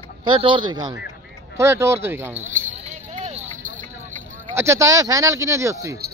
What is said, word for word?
थोड़े टोर ते दिखावे थोड़े टोर ते दिखावे। अच्छा ताया फाइनल किने दी उसी